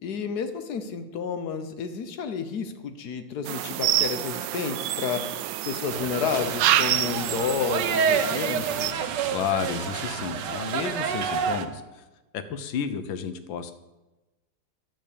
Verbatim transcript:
E mesmo sem sintomas, existe ali risco de transmitir bactérias resistentes para pessoas vulneráveis, como idosos, por exemplo? Claro, existe sim. Mesmo sem sintomas, é possível que a gente possa